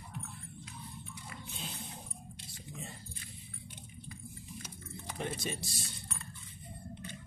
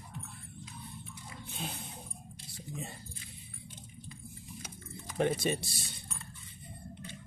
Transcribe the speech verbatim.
So yeah, but it's it's